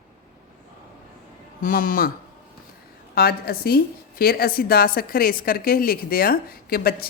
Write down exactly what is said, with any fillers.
ਮੰਮਾ। ਅੱਜ ਅਸੀਂ ਫਿਰ ਅਸੀਂ ਦਸ ਅੱਖਰ ਇਸ ਕਰਕੇ ਲਿਖਦੇ ਆ ਕਿ ਬੱਚੇ